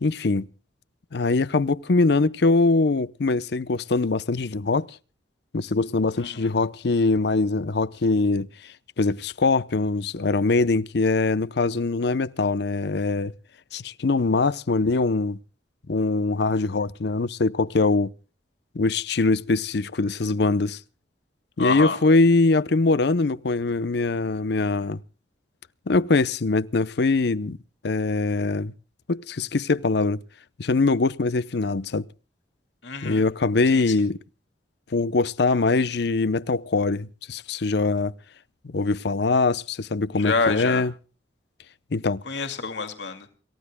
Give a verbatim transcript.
Enfim, aí acabou culminando que eu comecei gostando bastante de rock. Comecei gostando bastante de Uhum. rock mais rock, tipo, por exemplo, Scorpions, Iron Maiden, que é, no caso, não é metal, né? É, acho que no máximo ali um, um hard rock, né? Eu não sei qual que é o, o estilo específico dessas bandas. E aí eu Aham. fui aprimorando meu, conhe- minha, minha, não é o conhecimento, né? Foi. É... Putz, esqueci a palavra. Deixando meu gosto mais refinado, sabe? E eu Uhum. Sim, sim. acabei por gostar mais de metalcore. Não sei se você já ouviu falar, se você sabe como é que Já, já. é. Então, Conheço algumas bandas.